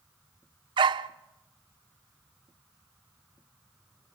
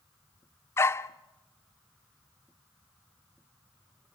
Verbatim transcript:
(no speech)